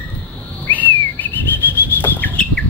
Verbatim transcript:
(no speech)